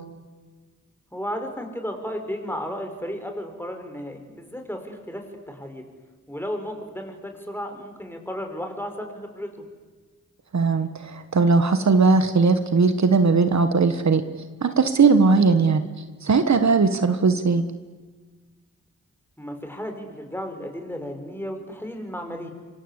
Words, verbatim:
هو عادة كده القائد بيجمع آراء الفريق قبل القرار النهائي، بالذات لو في اختلاف في التحاليل، ولو الموقف ده محتاج سرعة ممكن يقرر لوحده حسب خبرته. فهمت. طب لو حصل بقى خلاف كبير كده ما بين أعضاء الفريق عن تفسير معين يعني ساعتها بقى بيتصرفوا ازاي؟ هما في الحالة دي بيرجعوا للأدلة العلمية والتحاليل المعملية،